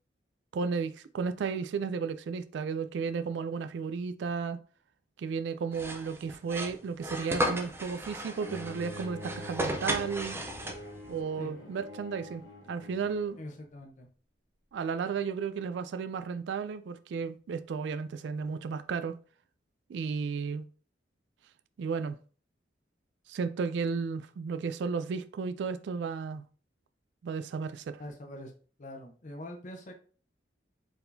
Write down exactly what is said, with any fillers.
con, edic- con estas ediciones de coleccionista, que, que viene como alguna figurita, que viene como lo que fue, lo que sería como el juego físico, pero en realidad es como de estas cajas de metal o Sí, merchandising. Al final, exactamente. a la larga yo creo que les va a salir más rentable porque esto obviamente se vende mucho más caro y, y bueno, siento que el- lo que son los discos y todo esto va, va a desaparecer. A desaparecer, claro. Igual piensa